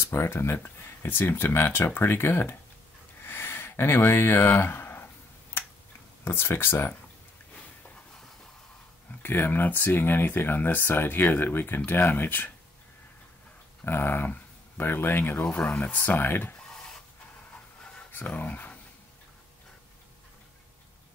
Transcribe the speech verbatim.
part, and it, it seems to match up pretty good. Anyway, uh, let's fix that. Okay, I'm not seeing anything on this side here that we can damage uh, by laying it over on its side. So